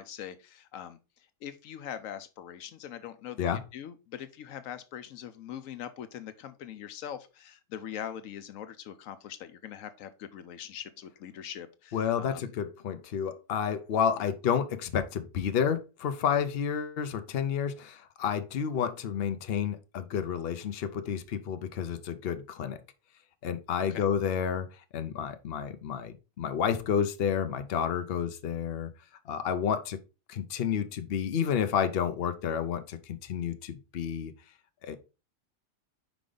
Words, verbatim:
say, um, if you have aspirations, and I don't know that you Yeah. do, but if you have aspirations of moving up within the company yourself, the reality is in order to accomplish that, you're going to have to have good relationships with leadership. Well, that's a Um, good point too. I while I don't expect to be there for five years or ten years, I do want to maintain a good relationship with these people because it's a good clinic. And I okay. go there and my my my my wife goes there, my daughter goes there. Uh, I want to continue to be even if I don't work there, I want to continue to be